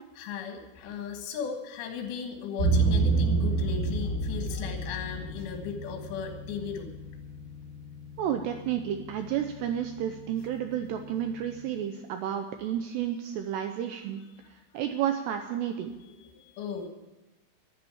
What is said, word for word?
Hi, uh, so have you been watching anything good lately? Feels like I'm in a bit of a T V room. Oh, definitely. I just finished this incredible documentary series about ancient civilization. It was fascinating. Oh,